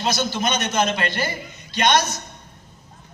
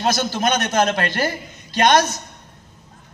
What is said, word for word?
आश्वासन तुम्हाला देता आलं पाहिजे की आज